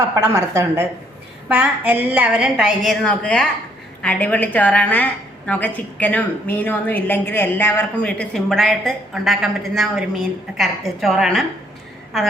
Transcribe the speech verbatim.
പപ്പടം വറുത്തുണ്ട്. അപ്പം എല്ലാവരും ട്രൈ ചെയ്ത് നോക്കുക. അടിപൊളി ചോറാണ്. നമുക്ക് ചിക്കനും മീനും ഒന്നും ഇല്ലെങ്കിൽ എല്ലാവർക്കും വീട്ടിൽ സിമ്പിളായിട്ട് ഉണ്ടാക്കാൻ പറ്റുന്ന ഒരു മീൻ കര ചോറാണ് അത്.